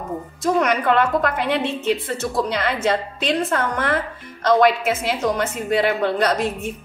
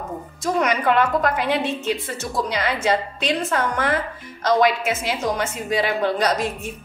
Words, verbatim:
Cuman kalau aku pakainya dikit, secukupnya aja. Tint sama uh, white case-nya itu masih bearable, nggak begitu